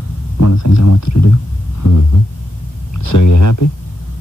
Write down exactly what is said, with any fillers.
one of the things I wanted to do. Mm-hmm. So you happy?